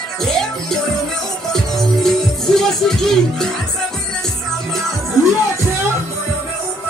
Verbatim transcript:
Se você aqui,